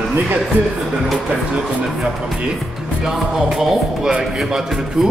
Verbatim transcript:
Le négatif de l'autre peinture qu'on a mis en premier. Là, on prend pour agrémenter le tout.